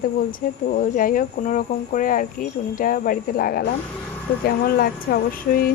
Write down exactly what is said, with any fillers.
বলছে। তো যাই হোক কোনো রকম করে আর কি টুনিটা বাড়িতে লাগালাম। তো কেমন লাগছে অবশ্যই